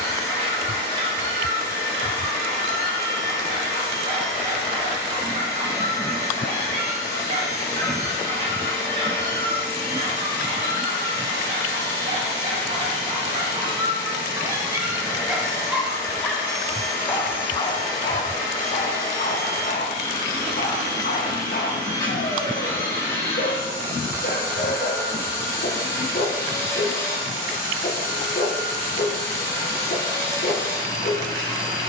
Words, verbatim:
(no speech)